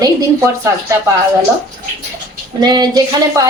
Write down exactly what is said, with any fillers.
দিন পর শাকটা পাওয়া গেল, মানে যেখানে পাওয়া